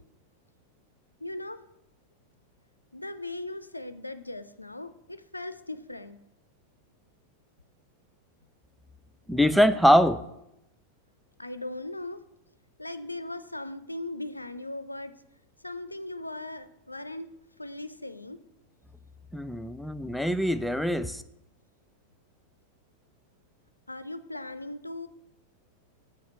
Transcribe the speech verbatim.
You know, the way you said that just now, it felt different. Different how? I don't know. Like there was something behind your words, something you were weren't fully saying. Hmm, maybe there is. Are you planning to